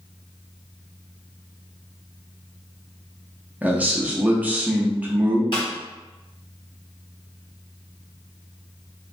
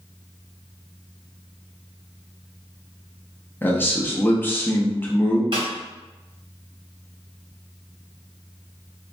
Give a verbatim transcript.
As his lips seemed to move,